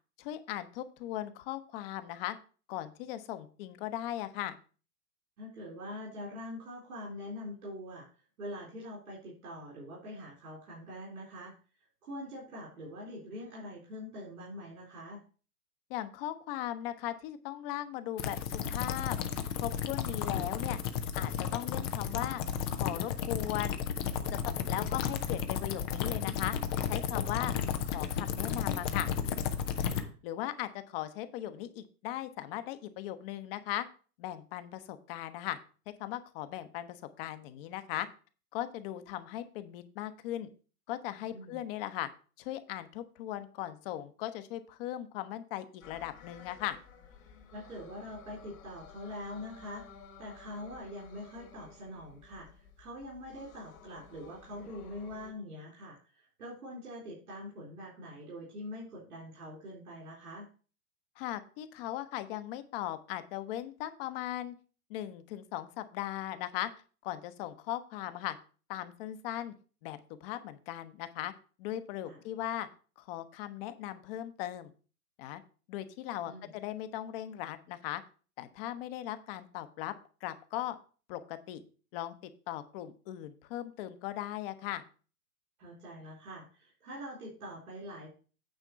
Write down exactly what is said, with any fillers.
ช่วยอ่านทบทวนข้อความนะคะก่อนที่จะส่งจริงก็ได้อะค่ะ ถ้าเกิดว่าจะร่างข้อความแนะนำตัวเวลาที่เราไปติดต่อหรือว่าไปหาเขาครั้งแรกนะคะควรจะปรับหรือว่าหลีกเลี่ยงอะไรเพิ่มเติมบ้างไหมล่ะคะอย่างข้อความนะคะที่จะต้องลากมาดูแบบสุภาพครบถ้วนดีแล้วเนี่ยอาจจะต้องเลี่ยงคำว่าขอรบกวนจะต้องแล้วก็ให้เปลี่ยนเป็นประโยคนี้เลยนะคะใช้คำว่าขอคำแนะนำมาค่ะหรือว่าอาจจะขอใช้ประโยคนี้อีกได้สามารถได้อีกประโยคนึงนะคะแบ่งปันประสบการณ์นะคะใช้คำว่าขอแบ่งปันประสบการณ์อย่างนี้นะคะก็จะดูทำให้เป็นมิตรมากขึ้นก็จะให้อืเพื่อนมนี่แหละค่ะช่วยอ่านทบทวนก่อนส่งก็จะช่วยเพิ่มความมั่นใจอีกระดับหนึ่งอะค่ะ ถ้าเกิดว่าเราไปติดต่อเขาแล้วนะคะแต่เขาอะยังไม่ค่อยตอบสนองค่ะเขายังไม่ได้ตอบกลับหรือว่าเขาดูไม่ว่างอย่างเงี้ยค่ะเราควรจะติดตามผลแบบไหนโดยที่ไม่กดดันเขาเกินไปล่ะคะหากที่เขาอะค่ะยังไม่ตอบอาจจะเว้นสักประมาณหนึ่งถึงสองสองสัปดาห์นะคะก่อนจะส่งข้อความอะค่ะตามสั้นๆแบบสุภาพเหมือนกันนะคะด้วยประโยคที่ค่ะว่าขอคำแนะนำเพิ่มเติมนะโดยที่เราอะก็จะอืม ได้ไม่ต้องเร่งรัดนะคะแต่ถ้าไม่ได้รับการตอบรับกลับก็ปกติลองติดต่อกลุ่มอื่นเพิ่มเติมก็ได้อะค่ะ เข้าใจแล้วค่ะ ถ้าเราติดต่อไปหลาย